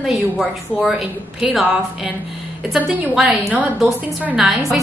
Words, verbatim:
that you worked for and you paid off, and it's something you wanted, you know, those things are nice.